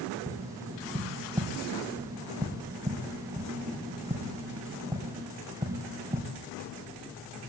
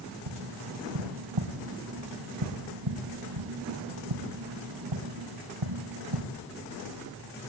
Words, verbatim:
(no speech)